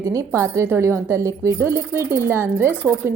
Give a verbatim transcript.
ಇದೀನಿ ಪಾತ್ರೆ ತೊಳೆಯುವಂಥ liquid liquid ಇಲ್ಲ ಅಂದರೆ ಸೋಪಿನ